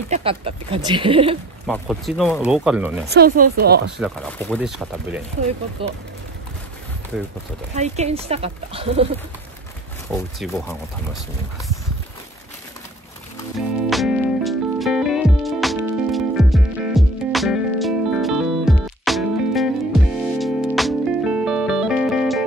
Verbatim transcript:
痛かったって感じまあこっちのローカルのね、そうそうそうお菓子だからここでしか食べれない。そういうことということで体験したかったおうちご飯を楽しみます。